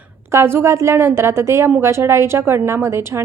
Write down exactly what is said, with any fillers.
काजू घातल्यानंतर आता ते या मुगाच्या डाळीच्या कढणामध्ये छान